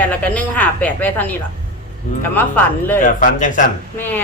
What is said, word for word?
แล้วก็หนึ่งห้าแปดไว้เท่านี้ล่ะก็มาฝันเลยแต่ฝันจังซั่นแม่